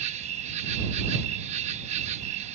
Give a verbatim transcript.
(no speech)